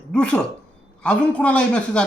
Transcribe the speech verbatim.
दुसरं अजून कोणालाही मेसेज आले